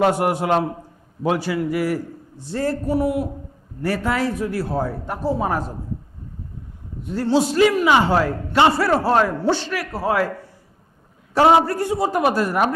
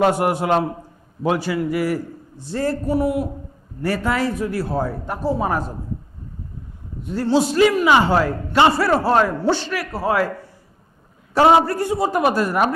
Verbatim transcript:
রাসূলুল্লাহ সাল্লাল্লাহু আলাইহি ওয়াসাল্লাম বলছেন যে যে কোনো নেতাই যদি হয় তাকেও মানা যাবে, যদি মুসলিম না হয়, কাফের হয়, মুশরিক হয়, কারণ আপনি কিছু করতে পারতেছেন না।